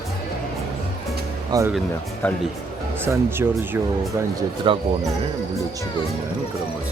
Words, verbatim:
아, 여기 있네요. 달리. 산지오르지오가 이제 드라곤을 물리치고 있는 그런 모습.